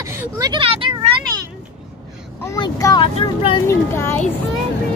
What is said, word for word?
Look at that, they're running. Oh my god, they're running, guys.